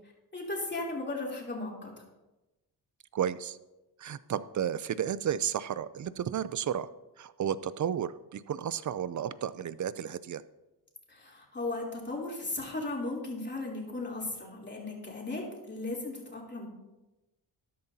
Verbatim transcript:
مش بس يعني مجرد حاجة مؤقتة. كويس. طب في بيئات زي الصحراء اللي بتتغير بسرعة، هو التطور بيكون أسرع ولا أبطأ من البيئات الهادية؟ هو التطور في الصحراء ممكن فعلا يكون أسرع لأن الكائنات لازم تتأقلم